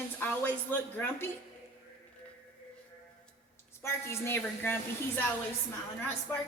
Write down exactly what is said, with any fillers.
Always look grumpy. Sparky's never grumpy. He's always smiling, right, Sparky?